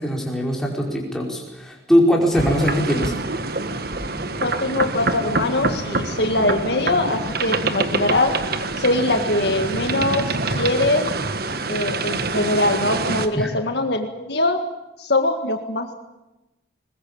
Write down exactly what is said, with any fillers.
Pero se me gustan tus TikToks. ¿Tú cuántos hermanos hay que tienes? Yo tengo cuatro hermanos y soy la del medio, así que como imaginarás, soy la que menos quiere eh, en general, ¿no? Como que los hermanos del medio somos los más